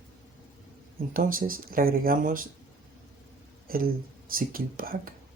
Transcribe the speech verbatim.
Entonces le agregamos el Ziquilpac